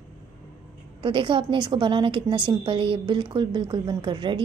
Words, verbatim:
तो देखा आपने, इसको बनाना कितना सिंपल है। ये बिल्कुल बिल्कुल बनकर रेडी